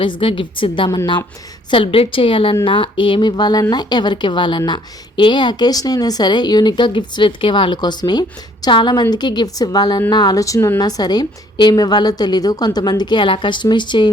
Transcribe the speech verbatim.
సర్ప్రైజ్గా gifts ఇద్దామన్నా, celebrate చేయాలన్నా, ఏమి ఇవ్వాలన్నా, ఎవరికి ఇవ్వాలన్నా, ఏ అకేషన్ అయినా సరే యూనిక్గా గిఫ్ట్స్ వెతికే వాళ్ళ కోసమే. చాలామందికి గిఫ్ట్స్ ఇవ్వాలన్న ఆలోచన ఉన్నా సరే ఏమి ఇవ్వాలో తెలీదు. కొంతమందికి ఎలా కస్టమైజ్ చేయి